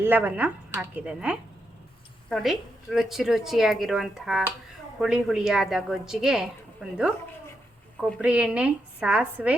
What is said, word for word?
ಎಲ್ಲವನ್ನು ಹಾಕಿದ್ದೇನೆ. ನೋಡಿ, ರುಚಿ ರುಚಿಯಾಗಿರುವಂತಹ ಹುಳಿ ಹುಳಿಯಾದ ಗೊಜ್ಜಿಗೆ ಒಂದು ಕೊಬ್ಬರಿ ಎಣ್ಣೆ, ಸಾಸಿವೆ